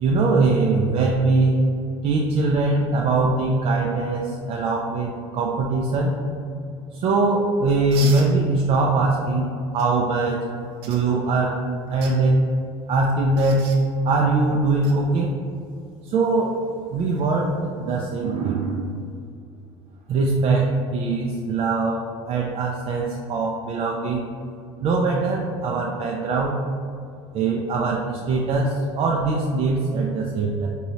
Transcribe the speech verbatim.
You know, eh, when we teach children about the kindness along with competition, so eh, when we stop asking how much do you earn and eh, asking that are you doing okay, so we want the same thing: respect, peace, love, and a sense of belonging, no matter our background, eh, our status, or these needs at the same time.